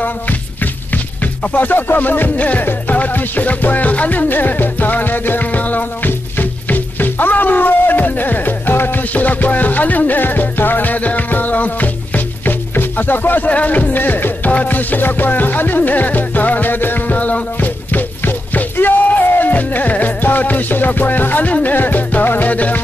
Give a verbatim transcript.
Afasa kwa manene atishira kwa anene anege malo amamu anene atishira kwa anene anege malo asakwa se anene atishira kwa anene anege malo ya anene atishira kwa anene anege